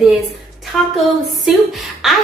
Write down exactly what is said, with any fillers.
this taco soup. I